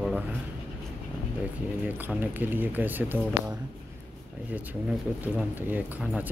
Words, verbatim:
दौड़ा है। देखिए ये खाने के लिए कैसे दौड़ रहा है, ये छूने को तुरंत ये खाना चाहिए।